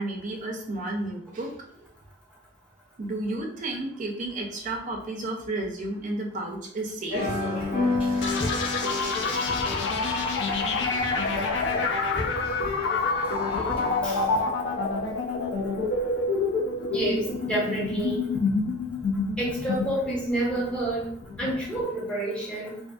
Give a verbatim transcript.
Maybe a small notebook. Do you think keeping extra copies of resume in the pouch is safe? Yes, definitely. Extra copies never hurt, and true preparation